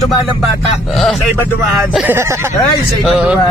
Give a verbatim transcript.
Dumaan ng bata. Sa iba dumaan. Ay, sa iba dumaan.